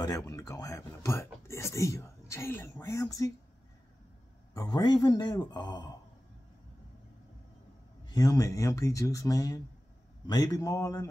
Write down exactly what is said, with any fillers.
That wasn't gonna happen, but it's still Jalen Ramsey, a Raven. There, oh, him and M P Juice Man, maybe Marlon.